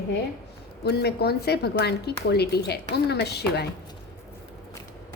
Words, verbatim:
है उनमें कौन से भगवान की क्वालिटी है। ओम नमः शिवाय।